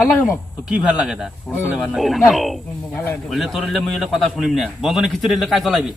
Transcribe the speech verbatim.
ভাল লাগে মোক তো কি ভাল লাগে তা ফোন চলে ভাল লাগে না ভাল লাগে বললে তোর মই কথা শুনিম না বন্ধনে খিচুড়ি কাজ চলাইবি